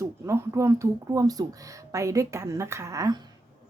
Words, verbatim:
สุขเนาะร่วมทุกข์ร่วมสุขไปด้วยกันนะคะ